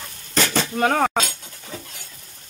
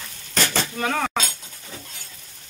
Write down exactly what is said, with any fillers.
మనం